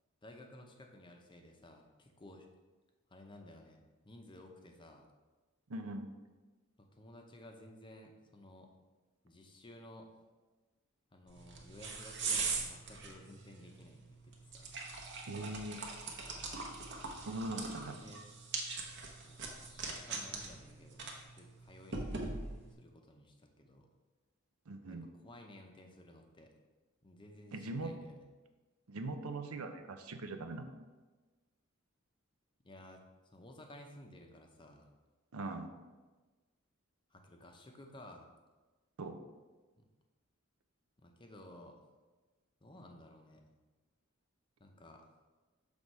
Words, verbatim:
大学の近くにあるせいでさ、結構、あれなんだよね。人数多くてさ、うんうん。友達が全然、その、実習の、あの、予約が取れない、全く運転できないって言ってさ、えー、そうなんだ。ね、悩んだんだけど、通いすることにしたけど、うんうやっぱん。怖いね、運転するのって。全然え、自地信ないんだよ元、ね。地元の滋賀で合宿じゃダメなの？いやー、その大阪に住んでるからさ、うん。あ、けど合宿か。そまあけど、どうなんだろうね。なんか、